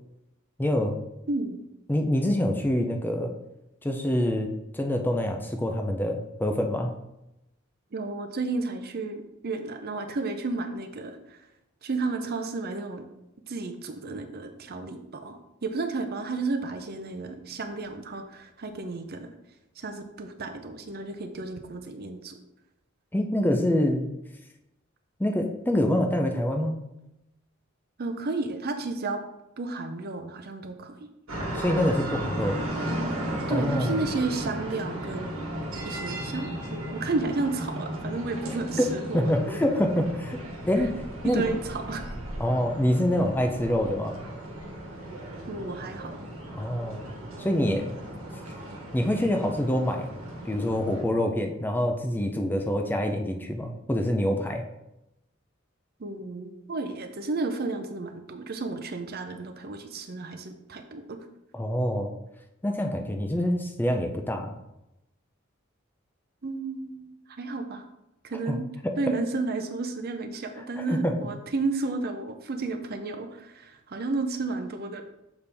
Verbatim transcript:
你有嗯，你你之前有去那个就是真的东南亚吃过他们的河粉吗？有，我最近才去越南，那我还特别去买那个，去他们超市买那种自己煮的那个调理包，也不是调理包，它就是会把一些那个香料，然后它会给你一个像是布袋的东西，然后就可以丢进锅子里面煮。诶，那个是那个那个有办法带回台湾吗？嗯，可以耶，它其实只要不含肉，好像都可以。所以那个是不含肉的。对，就是那些香料跟一些香，我看起来像草了，反正我也不是很吃货，诶，一那堆草。哦，你是那种爱吃肉的吗？我还好。哦，所以你也你会去好事多买，比如说火锅肉片，然后自己煮的时候加一点进去吗？或者是牛排？嗯，会耶，只是那个分量真的蛮多，就算我全家的人都陪我一起吃，那还是太多了。哦，那这样感觉你是不是食量也不大？嗯，还好吧，可能对男生来说食量很小，但是我听说的，我附近的朋友好像都吃蛮多的。